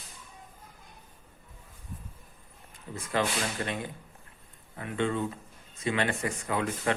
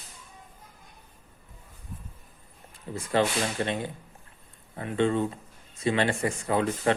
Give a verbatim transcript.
अब इसका अवकलन करेंगे, अंडर रूट सी माइनस एक्स का होल स्क्वायर